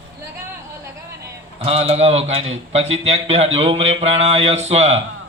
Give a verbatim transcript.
હા લગાવો કઈ નહીં. પછી ત્યાં બેહાડજો. ઓમ રે પ્રાણાય સ્વ